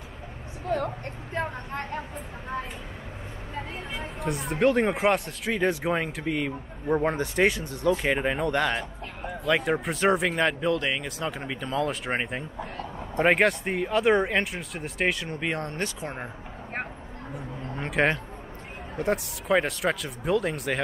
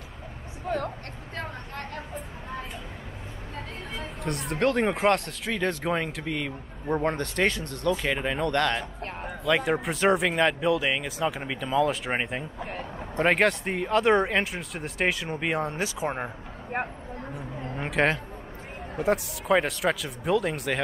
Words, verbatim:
Because the building across the street is going to be where one of the stations is located, I know that. Like, they're preserving that building, it's not going to be demolished or anything. Good. But I guess the other entrance to the station will be on this corner. Yep. Okay. But that's quite a stretch of buildings they have.